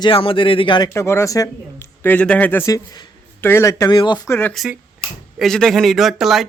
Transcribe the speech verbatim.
যে আমাদের এদিকে আরেকটা ঘর আছে, তো এই যে দেখাইতেছি। তো এই লাইটটা আমি অফ করে রাখছি। এই যে দেখেন এটাও একটা লাইট,